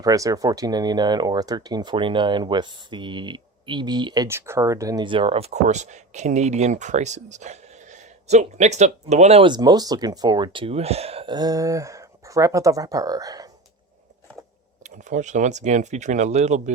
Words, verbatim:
price there, fourteen ninety-nine or thirteen forty-nine with the E B Edge card, and these are, of course, Canadian prices. So, next up, the one I was most looking forward to, uh, Parappa the Rapper. Unfortunately, once again, featuring a little bit